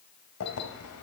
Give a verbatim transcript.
(no speech)